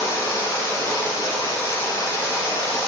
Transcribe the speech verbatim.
(no speech)